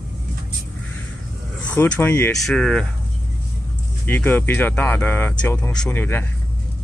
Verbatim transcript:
河川也是一个比较大的交通枢纽站。